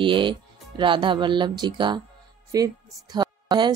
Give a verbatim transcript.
ये राधा वल्लभ जी का। फिर थर्ड है